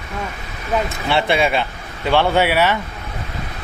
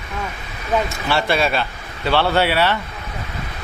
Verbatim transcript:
আচ্ছা কাকা, তো ভালো থাকে না?